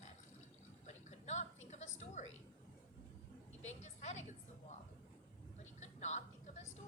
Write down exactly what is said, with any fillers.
but he could not think of a story. He banged his head against the wall, but he could not think of a story.